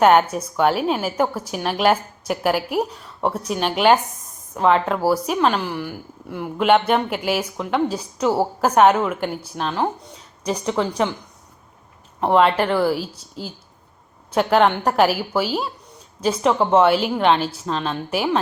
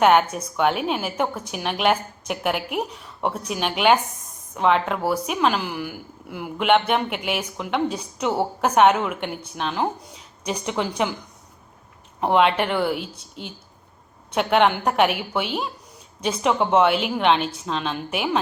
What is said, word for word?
తయారు చేసుకోవాలి. నేనైతే ఒక చిన్న గ్లాస్ చక్కెరకి ఒక చిన్న గ్లాస్ వాటర్ పోసి మనం గులాబ్ జామ్కి ఎట్లా వేసుకుంటాం జస్ట్ ఒక్కసారి ఉడకనిచ్చినాను. జస్ట్ కొంచెం వాటర్ ఈ చక్కెర అంతా కరిగిపోయి జస్ట్ ఒక బాయిలింగ్ రానిచ్చినాను అంతే.